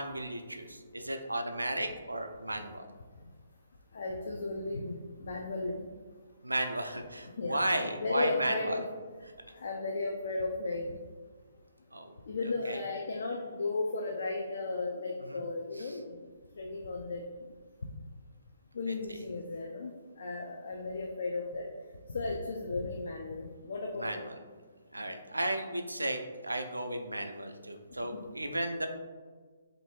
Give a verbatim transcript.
What will you choose? Is it automatic or manual? I choose only manual. Manual. Yeah. Why? Very Why manual? I'm very afraid of flying. Oh, Even though okay. I cannot go for a ride, uh, like uh, you know, treading on the pulling machine is there. No? Uh, I'm very afraid of that. So I choose only manual. What about you? Manual. All right. I would say I go with manual too. So even the